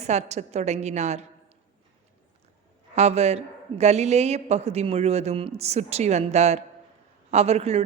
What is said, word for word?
சாற்றத் தொடங்கினார். அவர் கலிலேய பகுதி முழுவதும் சுற்றி வந்தார். அவர்களுடைய